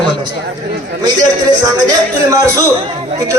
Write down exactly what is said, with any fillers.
मैले तिमीले सँगै तिमीले मार्छु